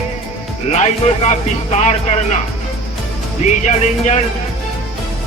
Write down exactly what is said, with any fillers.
लाइनों का विस्तार करना, डीजल इंजन